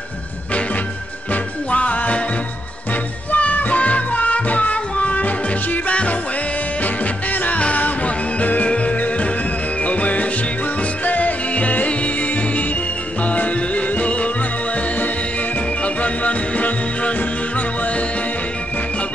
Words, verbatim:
Why? Why, why, why, why, why? She ran away, and I wonder where she will stay. My little runaway, run, run, run, run, run away.